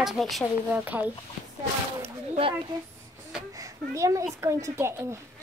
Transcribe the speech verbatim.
To make sure we were okay. So we are just Liam is going to get in